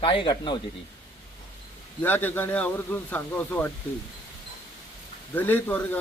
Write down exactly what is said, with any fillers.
काय घटना होती ती? या ठिकाणी आवर्जून सांगावंसं वाटते, दलित वर्ग